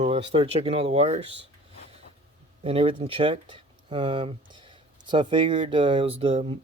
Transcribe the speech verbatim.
So I started checking all the wires and everything checked. Um, so I figured uh, it was the